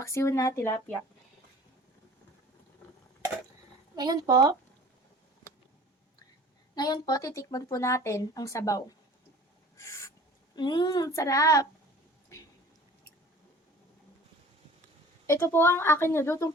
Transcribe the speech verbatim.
paksiw na tilapia. Ngayon po, ngayon po, titikman po natin ang sabaw. Mmm, sarap! Ito po ang aking nilutong